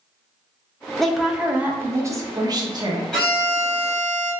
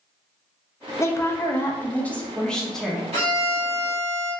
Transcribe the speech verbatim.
They brought her up and they just worshipped her.